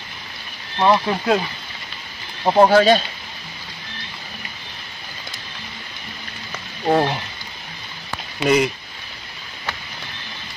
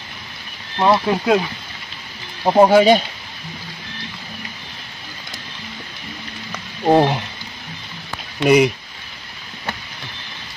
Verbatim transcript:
Mau cưng cưng. Một một thôi nhé. Ồ. Nì.